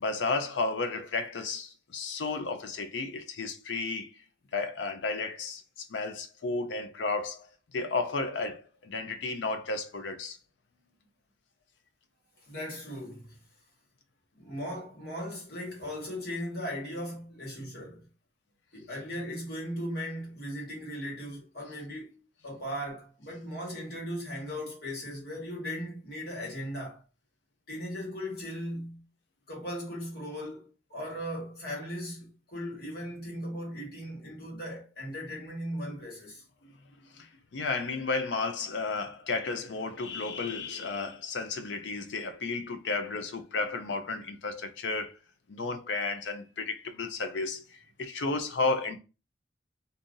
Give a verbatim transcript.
Bazaars, however, reflect the s- soul of a city, its history, di- uh, dialects, smells, food, and crafts. They offer a- identity, not just products. That's true. Mall, malls like also changed the idea of leisure. Earlier, it's going to meant visiting relatives or maybe a park, but malls introduced hangout spaces where you didn't need an agenda. Teenagers could chill, couples could scroll, or uh, families could even think about eating into the entertainment in one places. Yeah, and meanwhile, malls uh, caters more to global uh, sensibilities. They appeal to travelers who prefer modern infrastructure, known brands, and predictable service. It shows how